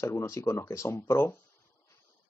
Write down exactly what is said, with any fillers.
algunos iconos que son pro,